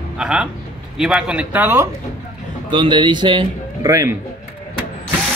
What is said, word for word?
Ajá. Y va conectado donde dice R E M.